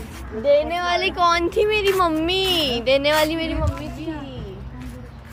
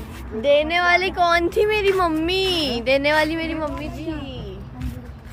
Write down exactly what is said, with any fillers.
देने वाली कौन थी? मेरी मम्मी। देने वाली मेरी मम्मी थी।